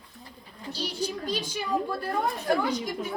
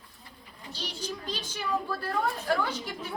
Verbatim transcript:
І чим більше йому буде рочків,